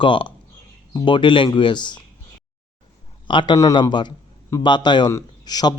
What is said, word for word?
ক body language. আটান্ন number বাতায়ন শব্দ